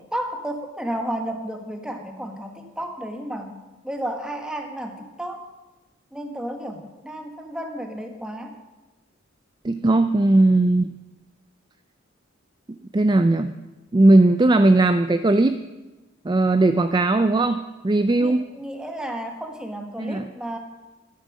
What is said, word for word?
TikTok tớ không thể nào hòa nhập được với cả cái quảng cáo TikTok đấy, mà bây giờ ai ai cũng làm TikTok nên tớ kiểu đang phân vân về cái đấy quá. TikTok thế nào nhỉ? Mình tức là mình làm cái clip uh, để quảng cáo đúng không? Review. Nghĩa là không chỉ làm clip à. mà